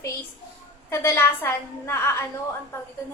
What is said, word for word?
face, kadalasan, naaano, ang tawag dito,